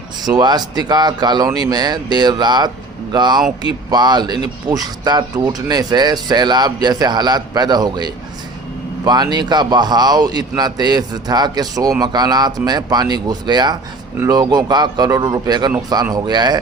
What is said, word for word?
Swastika colony में देर रात गांव की पाल यानी पुश्ता टूटने से सैलाब जैसे हालात पैदा हो गए। पानी का बहाव इतना तेज़ था कि सौ मकानात में पानी घुस गया। लोगों का करोड़ों रुपए का नुकसान हो गया है।